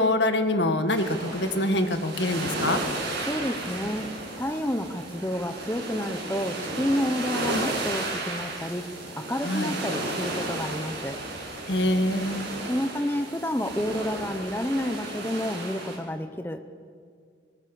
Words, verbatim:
おられにも何か特別な変化が起きるんですか？そうですね。太陽の活動が強くなると地球のオーロラがもっと大きくなったり明るくなったりすることがあります。へえ。そのため普段はオーロラが見られない場所でも見ることができる